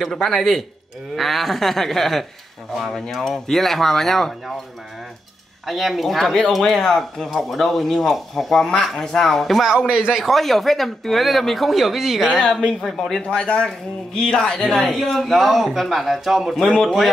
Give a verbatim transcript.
chụp được bát này đi. Ừ. À hòa vào nhau. Tí lại hòa vào nhau. Hòa vào nhau mà. Anh em mình ông chả biết ông ấy học ở đâu, như học học qua mạng hay sao ấy. Nhưng mà ông này dạy khó hiểu phết, từ đấy là mình không hiểu cái gì cả. Thế là mình phải bỏ điện thoại ra ghi lại đây này. Đâu, căn bản là cho một mười một